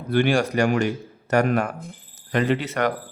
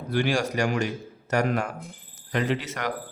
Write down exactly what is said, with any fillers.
जुनी असल्यामुळे त्यांना व्हॅलिडिटी सा